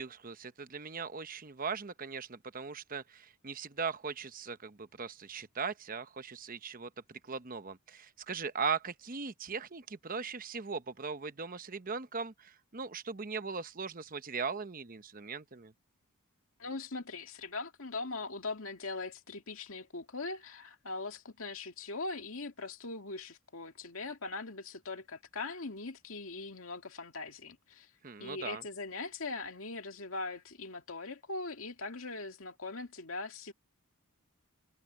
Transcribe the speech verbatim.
высказался. Это для меня очень важно, конечно, потому что не всегда хочется как бы просто читать, а хочется и чего-то прикладного. Скажи, а какие техники проще всего попробовать дома с ребенком, ну, чтобы не было сложно с материалами или инструментами? Ну, смотри, с ребенком дома удобно делать тряпичные куклы, а, лоскутное шитье и простую вышивку. Тебе понадобится только ткань, нитки и немного фантазии. Хм, ну И да. эти занятия, они развивают и моторику, и также знакомят тебя с